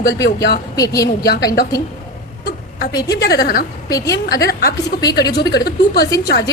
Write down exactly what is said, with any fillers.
Google पे हो गया, पेटीएम हो गया, काइंड ऑफ थिंग। तो पेटीएम क्या करता था ना, पेटीएम अगर आप किसी को पे करिए जो भी करिए तो टू परसेंट चार्जेस